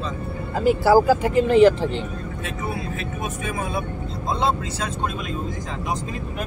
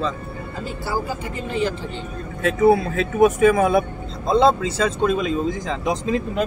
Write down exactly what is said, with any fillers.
আমি কালকা থাকিম না ইয়াত থাকিম সেইটো সেইটো বস্তুৱে মই অলপ অলপ ৰিচাৰ্চ কৰিব লাগিব বুজিছা দহ মিনিট